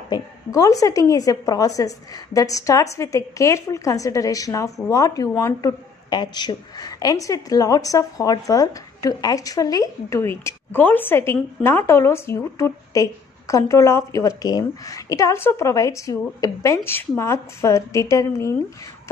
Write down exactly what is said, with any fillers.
Goal setting is a process that starts with a careful consideration of what you want to achieve, ends with lots of hard work to actually do it. Goal setting not allows you to take control of your game, it also provides you a benchmark for determining